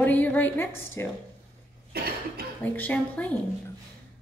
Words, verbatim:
What are you right next to? Lake Champlain.